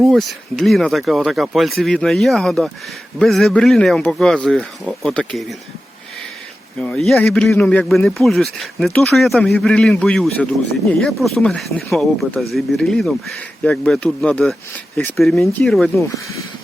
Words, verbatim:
Ось длинна така, отака пальцевидна ягода. Без гіберліна я вам показую, отакий він. Я гіберліном якби не пользуюсь. Не то, що я там гіберлін боюся, друзі. Ні, я просто, в мене немає опиту з гіберліном. Якби тут треба експериментувати. Ну,